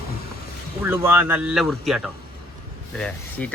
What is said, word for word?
ഉള്ളുവാ നല്ല വൃത്തിയാട്ടോ അല്ലേ.